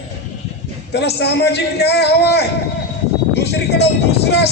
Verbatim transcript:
त्याला सामाजिक न्याय हवा आहे. दुसरीकडे दुसरा